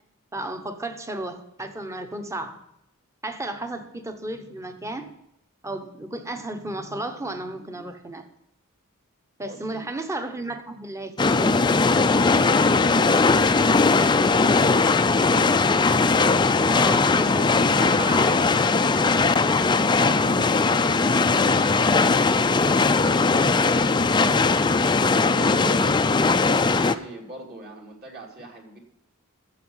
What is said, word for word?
لا ما فكرتش اروح، حاسه انه هيكون صعب. حاسه لو حصل فيه تطوير في المكان او يكون اسهل في مواصلاته انا ممكن اروح هناك، بس متحمسه اروح المتحف اللي هيفتح. برضه يعني منتجع سياحي كبير.